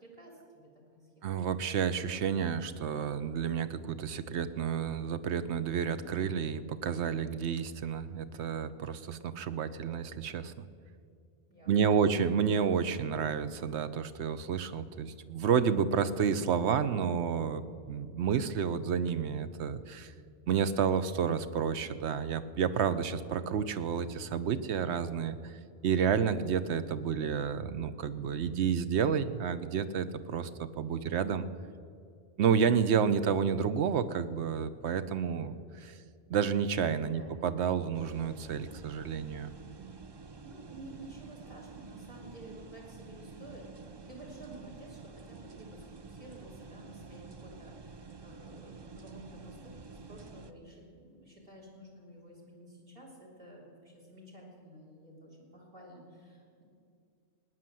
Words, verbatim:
А, вообще ощущение, что для меня какую-то секретную запретную дверь открыли и показали, где истина. Это просто сногсшибательно, если честно. Мне очень мне очень нравится, да, то, что я услышал. То есть вроде бы простые слова, но, м, мысли вот за ними- это мне стало в сто раз проще, да. Я я правда щас прокручивал эти события разные, и реально где-то это были, э, ну, как бы "иди и сделай", а где-то это просто "побудь рядом". Ну, я не делал ни того, ни другого, как бы, поэтому даже нечаянно не попадал в нужную цель, к сожалению.